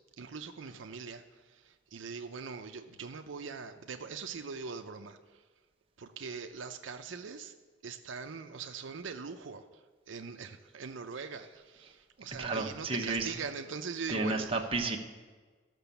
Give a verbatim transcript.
incluso con mi familia, y le digo, bueno, yo, yo me voy a... De, eso sí lo digo de broma, porque las cárceles están, o sea, son de lujo en, en, en Noruega. O sea, claro, ahí no sí, te castigan, entonces yo digo, bueno, hasta piscina.